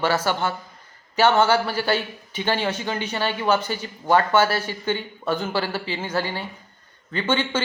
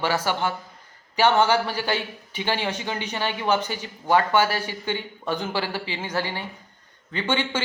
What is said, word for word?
बराचसा भाग. त्या भागात म्हणजे काही ठिकाणी अशी कंडिशन आहे की वापसाची वाट पाहत आहे शेतकरी, अजूनपर्यंत पेरणी झाली नाही. विपरीत